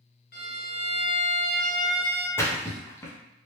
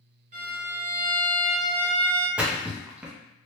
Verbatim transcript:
(no speech)